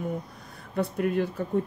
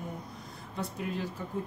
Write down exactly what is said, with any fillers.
вас приведет к какой-то